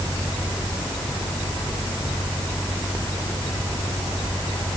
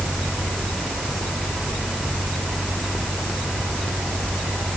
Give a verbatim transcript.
(no speech)